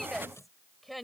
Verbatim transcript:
Can